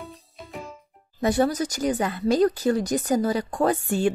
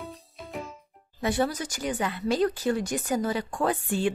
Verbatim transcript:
Nós vamos utilizar meio quilo de cenoura cozida.